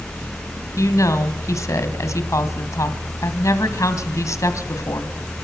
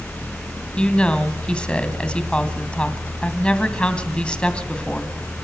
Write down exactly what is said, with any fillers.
"You know," he said, as he paused at the top, "I've never counted these steps before."